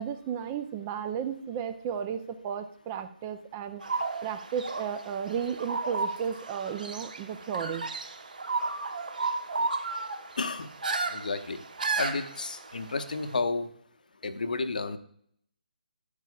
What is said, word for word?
this nice balance where theory supports practice and practice uh, uh, reinforces uh, you know the theory. Exactly. And it's interesting how everybody learns